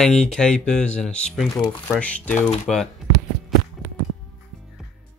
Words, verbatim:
tangy capers and a sprinkle of fresh dill, but